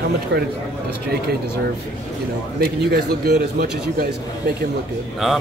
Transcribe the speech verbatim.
How much credit does J K deserve, you know, making you guys look good as much as you guys make him look good? Um,